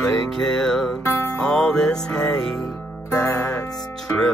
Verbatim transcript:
Thinking all this hate that's true.